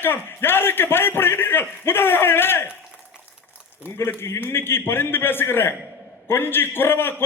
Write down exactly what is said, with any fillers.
யாருக்கு பயப்படுகிறீர்கள்? முதல்வர்களே, உங்களுக்கு இன்னைக்கு பரிந்து பேசுகிறேன். கொஞ்சி குறைவா